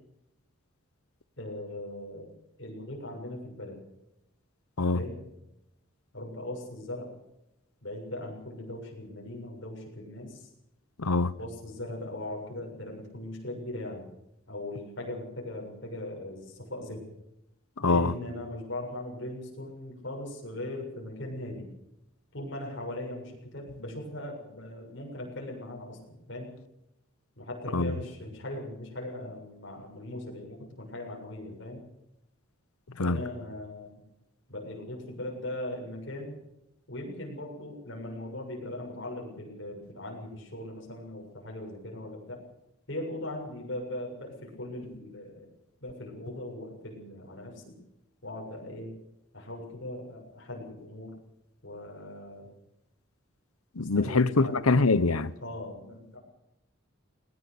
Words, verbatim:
آه، المحيط عندنا في البلد، اه. فاهم؟ أروح وسط الزرع، بعيد بقى عن كل دوشة المدينة ودوشة الناس. اه. وسط الزرع بقى وأقعد كده، ده لما تكون مشكلة كبيرة يعني، أو الحاجة محتاجة محتاجة صفاء ذهني. اه. لأن أنا مش بعرف أعمل برين ستورم خالص غير في مكان هادي. طول ما أنا حواليا مشتتات بشوفها، ب- ممكن أتكلم معاها أصلا، فاهم؟ وحتى لو اه. هي مش مش حاجة مش حاجة مع- ملموسة، دي ممكن تكون حاجة معنوية، فاهم؟ فاهم. فأنا بقى الغيط في البلد ده المكان. ويمكن برضه لما الموضوع بيبقى بقى متعلق بال- بال- عندي في الشغل مثلا، او في حاجه بذاكرها ولا بتاع، هي الاوضه عندي، ب- ب- بقفل كل ال- بقفل الاوضه واقفل على نفسي، واقعد بقى ايه، احاول كده احلل الامور واستخدم بتحب تكون في مساعدات. مكان هادي يعني؟ اه،